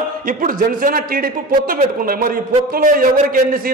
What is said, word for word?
ఇప్పుడు జనసేన టీడీపీ పొత్తు పెట్టుకున్నాయి. మరి ఈ పొత్తులో ఎవరికి ఎన్ని